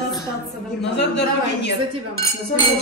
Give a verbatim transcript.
Назад дороги нет. За тебя.